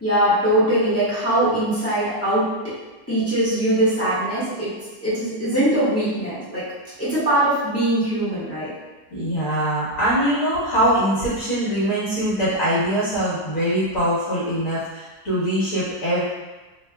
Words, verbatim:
Yeah, totally. Like how Inside Out teaches you the sadness. It's it is isn't a weakness. Like it's a part of being human, right? Yeah, and you know how Inception reminds you that ideas are very powerful enough to reshape